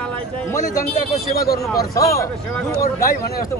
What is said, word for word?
मैले जनताको सेवा गर्नुपर्छ, डु अर डाई भने जस्तो